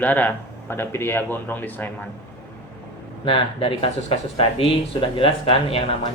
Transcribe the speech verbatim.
udara pada pria gondrong di Sleman. Nah, dari kasus-kasus tadi sudah jelas kan yang namanya